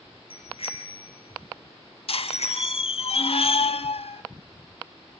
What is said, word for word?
(no speech)